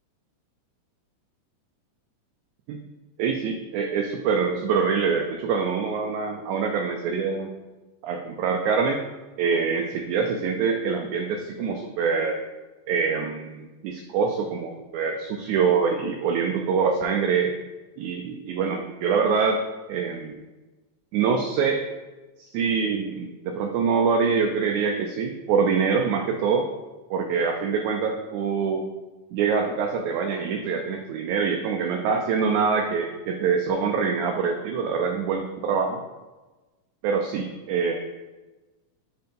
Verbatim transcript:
Ey, sí, e- es súper, súper horrible. De hecho, cuando uno va a una, a una carnicería a comprar carne, eh, enseguida se siente el ambiente así como súper eh, viscoso, como súper sucio y oliendo todo a sangre. Y, y bueno, yo la verdad eh, no sé si de pronto no lo haría, yo creería que sí, por dinero más que todo, porque a fin de cuentas tú llegas a tu casa, te bañas y listo, ya tienes tu dinero y es como que no estás haciendo nada que, que te deshonre ni nada por el estilo, la verdad es un buen trabajo, pero sí, eh,